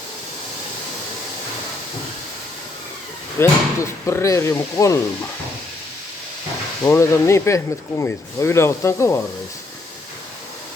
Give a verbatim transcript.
Ventus kolm. No need on nii pehmed kummid, aga ülevalt on kõva reis.